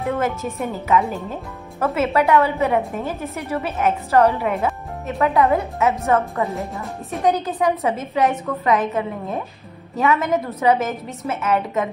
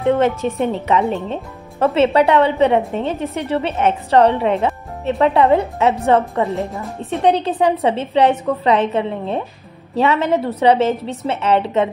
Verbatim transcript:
तो वो अच्छे से निकाल लेंगे और पेपर टॉवल पे रख देंगे, जिससे जो भी एक्स्ट्रा ऑयल रहेगा पेपर टॉवल एब्जॉर्ब कर लेगा। इसी तरीके से हम सभी फ्राइज़ को फ्राई कर लेंगे। यहाँ मैंने दूसरा बैच भी इसमें ऐड कर